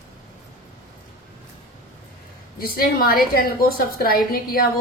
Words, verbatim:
जिसने हमारे चैनल को सब्सक्राइब नहीं किया वो